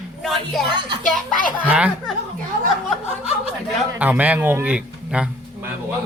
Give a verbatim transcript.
นอนแกะแกะไปฮะเอาแม่งงอีกนะมาบอกว่า